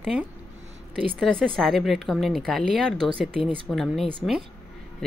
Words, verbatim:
हैं। तो इस तरह से सारे ब्रेड को हमने निकाल लिया और दो से तीन स्पून हमने इसमें